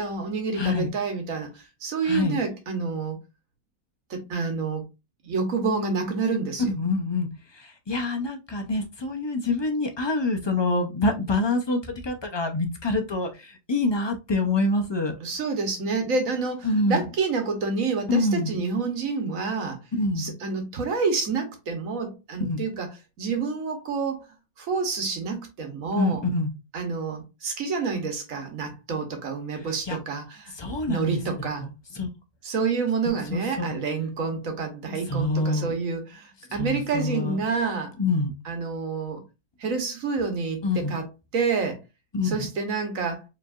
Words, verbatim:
あ、おにぎり食べはい。たいみたいな、そういうはい。ね、あの、たあの、欲望がなくなるんですよ。うんうんうん。いや、なんかね、そういう自分に合うそのババランスの取り方が見つかるといいなって思います。そうですね。で、あの、うん。ラッキーなことに私たちうん。日本人は、うん。すあの、トライしなくても、あの、っていうん。か、自分をこうフォースしなくてうんうも、ん。あの、好きじゃないですか。納豆とか梅干しいや、とかそうなんで海苔とか、すよ。そう。そういうものそうがね、あ、そうそう。レンコンとか大根とかそうそう。いう、アメそうリカ人そう。が、うん。あの、ヘルスフードに行ってうん。買って、うん。そしてなんか